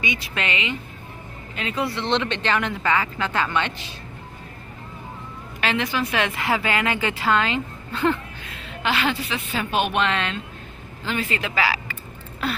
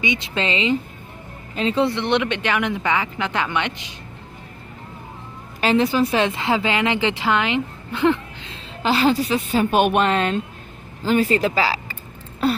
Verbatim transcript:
Beach Bay, and it goes a little bit down in the back, not that much. And this one says Havana Good Time. uh, just a simple one. Let me see the back.